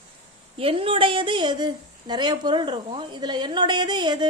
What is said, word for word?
என்னுடையது எது? நிறைய பொருள் இருக்கும். இதுல என்னுடையது எது?